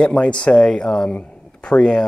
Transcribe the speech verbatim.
it might say um, preamp